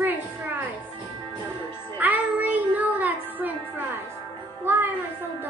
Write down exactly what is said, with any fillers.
French fries. Number six. I already know that's French fries. Why am I so dumb?